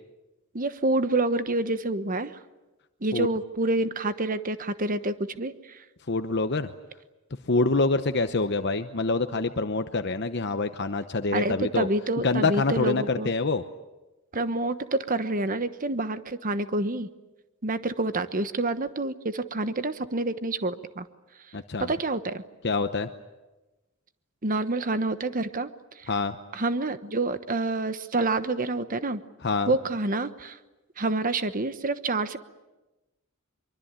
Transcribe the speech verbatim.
ये food blogger की वजह से हुआ है। ये जो फूड पूरे दिन खाते रहते हैं खाते रहते हैं कुछ भी। Food blogger? तो फूड ब्लॉगर से कैसे हो गया भाई? मतलब वो तो खाली प्रमोट कर रहे हैं ना कि हाँ भाई खाना अच्छा दे रहे हैं, अरे तो तभी तो। तभी तो गंदा तभी खाना तो थोड़ी ना लोगों को करते हैं वो। प्रमोट तो कर रहे हैं ना, लेकिन बाहर के खाने को ही। मैं तेरे को बताती हूँ, इसके बाद ना तू ये सब खाने के ना सपने देखने ही छोड़ देगा। अच्छा। पता क्या होता है? क्या होता है? नॉर्मल खाना होता है घर का। हाँ। हम ना जो अ, सलाद वगैरह होता है ना, वो हाँ। खाना हमारा शरीर सिर्फ चार से